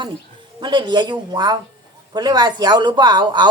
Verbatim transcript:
นี่มันเลยเหลียอยู่หัวเพิ่นเลยว่าสิเอาหรือบ่เอาเอา